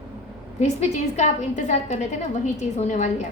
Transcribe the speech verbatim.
Recipe चीज़ का आप इंतज़ार कर रहे थे ना, वही चीज़ होने वाली है।